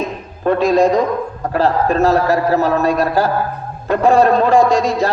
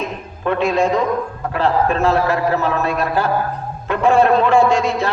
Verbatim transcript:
పోటీ లేదు, అక్కడ తిరునాళ్ళ కార్యక్రమాలు ఉన్నాయి కనుక ఫిబ్రవరి మూడవ తేదీ